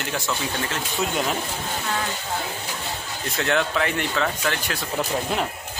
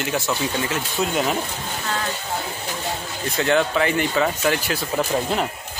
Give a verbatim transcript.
का शॉपिंग करने के लिए शूज लेना है। हाँ, इसका ज़्यादा प्राइस नहीं पड़ा, साढ़े छः सौ पड़ा प्राइस है ना।